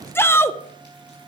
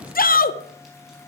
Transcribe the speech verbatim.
No!